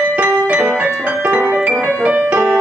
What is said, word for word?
(no speech)